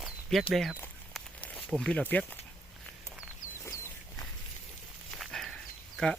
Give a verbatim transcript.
เปียกได้ครับผมพี่เราเปียกก็